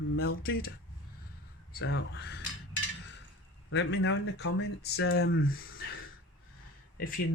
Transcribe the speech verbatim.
melted. So let me know in the comments um, if you